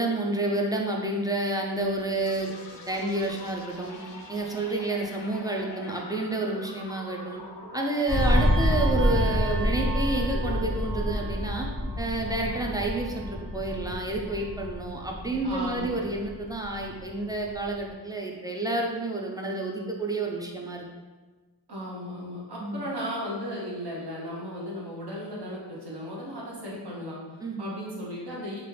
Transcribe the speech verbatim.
ஒன்றரை வருடம் அப்படின்ற அந்த ஒரு டைம் டியூரேஷனாக இருக்கட்டும், நீங்கள் சொல்கிறீங்களே அந்த சமூக அழுத்தம் அப்படின்ற ஒரு விஷயமாகட்டும், அது அடுத்த ஒரு நினைப்பை எங்கே கொண்டு போய் தூண்டுது அப்படின்னா, டைரக்டா அந்த ஐவிஎஃப் சென்டருக்கு போயிரலாம். எதுக்கு வெயிட் பண்ணணும்? அப்படின்ற மாதிரி ஆ. ஒரு எண்ணத்த தான் இப்ப இந்த காலகட்டத்தில இருக்கிற எல்லாருக்குமே ஒரு மனதில உதிக்கக்கூடிய ஒரு விஷயமா இருக்கு. ஆமாமா. ம். அப்புறம் நான் வந்து இல்ல, இல்ல நம்ம வந்து நம்ம உடல்ல தான பிரச்சனை. முதல்ல அத சரி பண்ணலாம். ம்ஹ்ம். அப்படின்னு சொல்லிட்டு அந்த